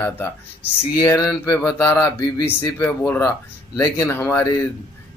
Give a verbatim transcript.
था। C N N पे बता रहा, बी बी सी पे बोल रहा, लेकिन हमारी